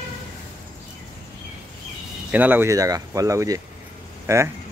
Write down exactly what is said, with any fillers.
केना लागु छै जगह भल लागु छै हैं?